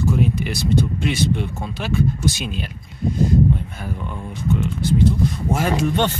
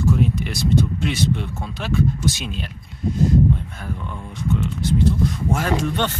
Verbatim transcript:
كورينت سميتو بليس بوب كونتاك وسينيال. المهم هذا هو سميتو. وهذا الباف